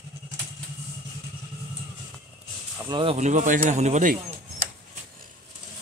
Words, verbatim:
আপোনালোকে শুনিব পাৰিছে শুনিব দেই।